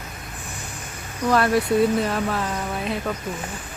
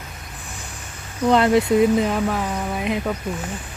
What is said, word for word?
เมื่อวานไปซื้อเนื้อมาไว้ให้พ่อปู่